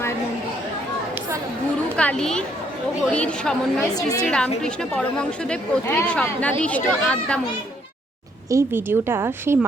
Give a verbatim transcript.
গুরু কালী ও হরির সমন্বয়ে শ্রী শ্রী রামকৃষ্ণ পরমহংসদেব কর্তৃক স্বপ্নাদিষ্ট আদ্যা মন্দির। এই ভিডিওটা সেই